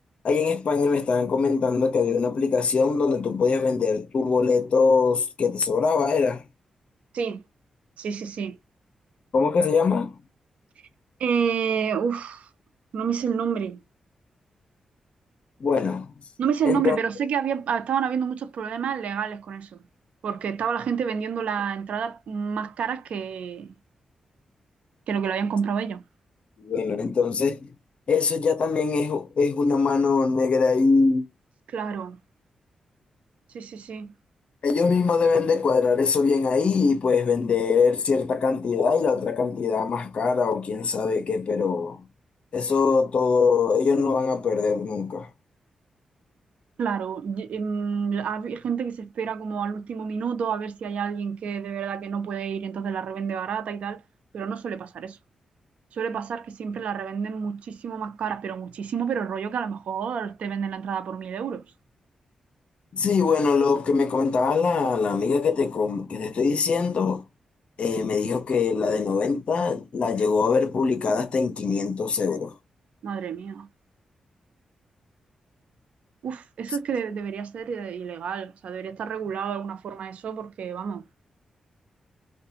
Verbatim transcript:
Ahí en España me estaban comentando que había una aplicación donde tú podías vender tus boletos que te sobraba, ¿era? Sí, sí, sí, sí. ¿Cómo que se llama? Eh, uf, no me sé el nombre. Bueno, No me sé el nombre, entonces, pero sé que había, ah, estaban habiendo muchos problemas legales con eso. Porque estaba la gente vendiendo las entradas más caras que, que lo que lo habían comprado ellos. bueno, entonces eso ya también es, es una mano negra ahí. Claro, sí, sí, sí. Ellos mismos deben de cuadrar eso bien ahí y pues vender cierta cantidad y la otra cantidad más cara o quién sabe qué, pero eso todo, ellos no van a perder nunca. Claro, y- em, hay gente que se espera como al último minuto a ver si hay alguien que de verdad que no puede ir, entonces la revende barata y tal, pero no suele pasar eso. Suele pasar que siempre la revenden muchísimo más caras, pero muchísimo, pero rollo que a lo mejor te venden la entrada por mil euros. Sí, bueno, lo que me comentaba la, la amiga que te, com- que te estoy diciendo, eh, me dijo que la de noventa la llegó a ver publicada hasta en quinientos euros. Madre mía. Uf, eso es que de- debería ser eh, ilegal, o sea, debería estar regulado de alguna forma eso porque, vamos.